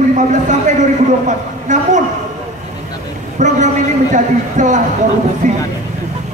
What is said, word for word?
lima belas sampai dua ribu dua puluh empat. Namun program ini menjadi celah korupsi.